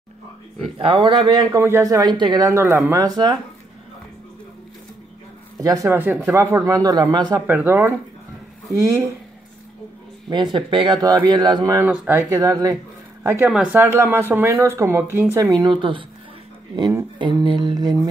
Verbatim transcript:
Ahora vean cómo ya se va integrando la masa. Ya se va, se va formando la masa, perdón. Y ven, se pega todavía en las manos. Hay que darle, hay que amasarla más o menos como quince minutos en, en el en